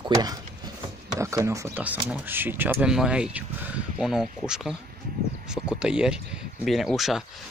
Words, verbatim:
cu ea. Dacă ne-o făta sau nu. Și ce avem noi aici? O nouă cușcă, făcută ieri. Bine, ușa